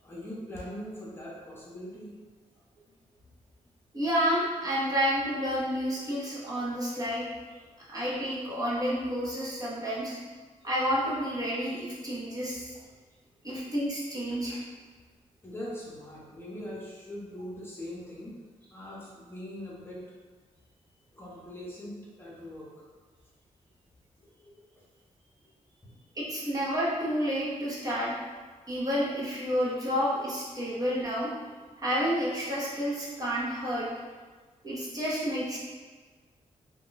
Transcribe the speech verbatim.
Are you planning for that possibility? Yeah, I'm trying to learn new skills on the slide. I take online courses sometimes. I want to be ready if changes if things change. That's smart. Maybe I should do the same thing. I've been a bit complacent at work. It's never too late to start, even if your job is stable now. Having extra skills can't hurt. It just makes